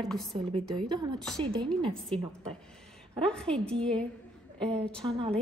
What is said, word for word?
السلبي دويدو هما تشي ديني نفسي نقطة راح دي آه